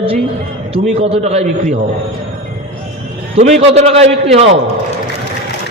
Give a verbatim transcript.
তুমি কত টাকায় বিক্রি হও? তুমি কত টাকায় বিক্রি হও?